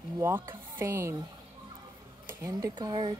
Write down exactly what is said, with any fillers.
Walk of Fame, Kindergarten.